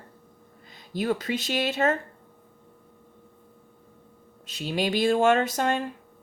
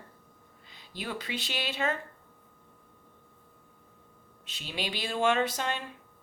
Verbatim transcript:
You appreciate her? She may be the water sign.